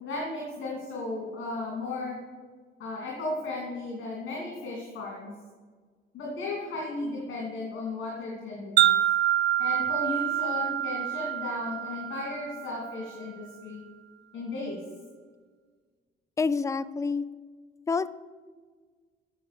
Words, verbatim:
That makes them so uh, more uh, eco-friendly than many fish farms. But they're highly dependent on water cleanliness, and pollution can shut down an entire shellfish industry in days. Exactly. Shell